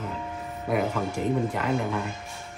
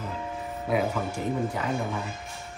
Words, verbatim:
Đây là phần chỉ bên trái anh em ha.